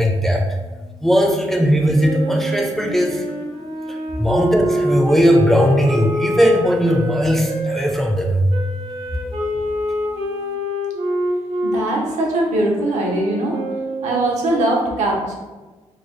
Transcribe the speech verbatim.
like that. Once you can revisit unstressful days. Mountains have a way of grounding you even when you're miles away from them. That's such a beautiful idea, you know. I also love to catch